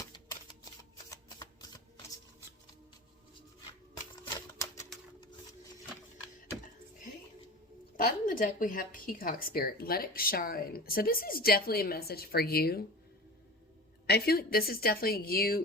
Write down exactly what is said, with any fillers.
Bottom of the deck, we have Peacock Spirit. Let it shine. So this is definitely a message for you. I feel like this is definitely you